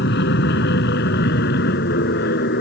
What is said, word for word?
(no speech)